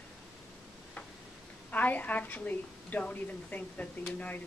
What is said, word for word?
I actually don't even think that the United